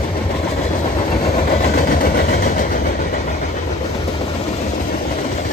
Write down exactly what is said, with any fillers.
(no speech)